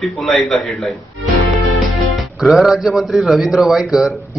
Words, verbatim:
पुन्हा एकदा हेडलाईन. गृहराज्यमंत्री रवींद्र वायकर